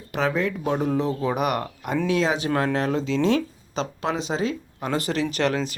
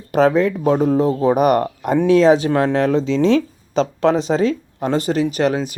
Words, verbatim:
private బడుల్లో కూడా అన్ని యాజమాన్యాలు దీన్ని తప్పనిసరి అనుసరించాలని